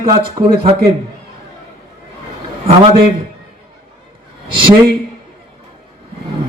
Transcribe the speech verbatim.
কাজ করে থাকেন আমাদের সেই